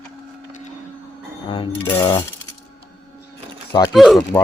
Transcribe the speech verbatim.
And uh, Saki's football.